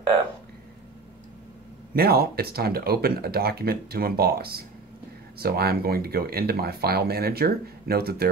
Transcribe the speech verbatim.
Now it's time to open a document to emboss. So I'm going to go into my file manager. Note that there